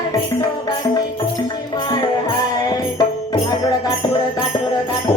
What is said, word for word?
विठोबाची तुळशी माळ हाय. गाठोड गाठोड गाठोड गाठोड